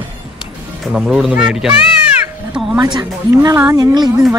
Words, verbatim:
നമ്മളോടൊന്ന് മേടിക്കാൻ തോമാച്ച നിങ്ങളാ ഞങ്ങൾ ഇത്